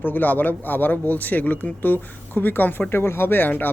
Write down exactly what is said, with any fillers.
কাপড়গুলো আবারও আবারও বলছি এগুলো কিন্তু খুবই কমফোর্টেবল হবে অ্যান্ড